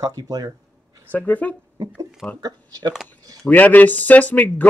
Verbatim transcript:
Cocky player. Is that Griffin? We have a Sesame Gold.